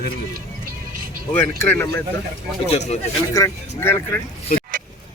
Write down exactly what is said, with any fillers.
వెనక్కి రండి అమ్మాయి వెనక్కి రండి ఇంకా వెనక్కి రండి